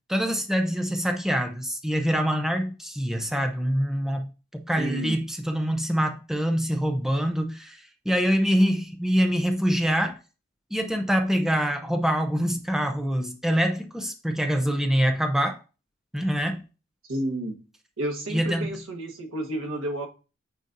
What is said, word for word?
todas as cidades iam ser saqueadas. Ia virar uma anarquia, sabe? Um, um Uhum. apocalipse, todo mundo se matando, se roubando. E aí eu ia me, ia me refugiar, ia tentar pegar, roubar alguns carros elétricos, porque a gasolina ia acabar, né? Sim. Eu Ia sempre tentar. penso nisso, inclusive no The Walking